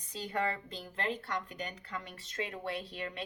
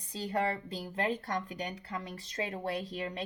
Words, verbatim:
see her being very confident, coming straight away here, making